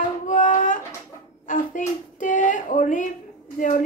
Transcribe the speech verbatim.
Agua, aceite oliva, de oliva.